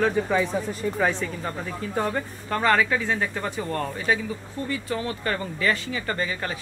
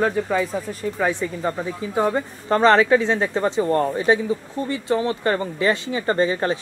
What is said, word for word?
যে প্রাইস আছে সেই প্রাইসে কিন্তু আপনাদের কিনতে হবে। তো আমরা আরেকটা ডিজাইন দেখতে পাচ্ছি, ওয়াও, এটা কিন্তু খুবই চমৎকার এবং ড্যাশিং একটা ব্যাগের কালেকশন।